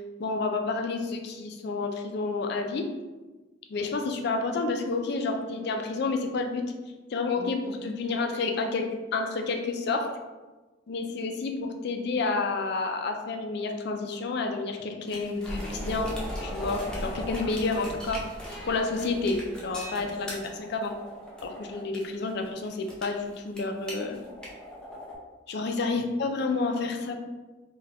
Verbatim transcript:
bon, on va pas parler de ceux qui sont en prison à vie, mais je pense que c'est super important parce que, ok, genre, t'es t'es en prison, mais c'est quoi le but? C'est vraiment ok pour te punir entre, en quel- entre quelque sorte, mais c'est aussi pour t'aider à, à faire une meilleure transition, à devenir quelqu'un de bien, tu vois, genre quelqu'un de meilleur en tout cas pour la société, genre pas être la même personne qu'avant. Alors que je- les prisons, j'ai l'impression que c'est pas du tout leur. euh, Genre, ils arrivent pas vraiment à faire ça